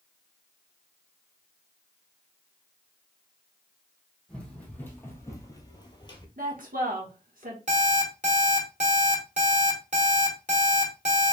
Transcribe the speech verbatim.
That's well said.